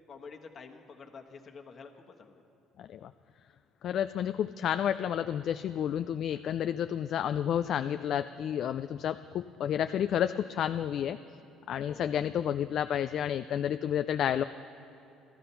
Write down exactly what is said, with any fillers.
कॉमेडीचा timing पकडतात हे सगळं बघायला खूपच आवडेल. अरे वाह! खरंच म्हणजे खूप छान वाटलं मला तुमच्याशी बोलून. तुम्ही एकंदरीत जो तुमचा अनुभव सांगितलात, की अ, म्हणजे तुमचा खूप हेराफेरी खरंच खूप छान मूव्ही आहे आणि सगळ्यांनी तो बघितला पाहिजे आणि एकंदरीत तुम्ही त्याचे डायलॉग